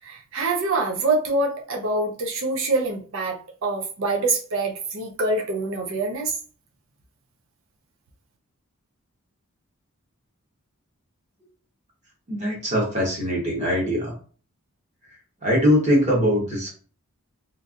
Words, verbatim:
Have you ever thought about the social impact of widespread vehicle tone awareness? That's a fascinating idea. I do think about this